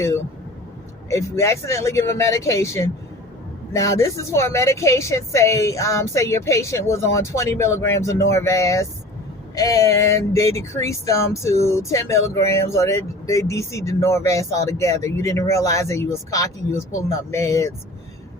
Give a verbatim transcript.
If you accidentally give a medication, now this is for a medication, say, um, say your patient was on twenty milligrams of Norvasc and they decreased them to ten milligrams, or they, they D C'd the Norvasc altogether. You didn't realize that you was cocky, you was pulling up meds.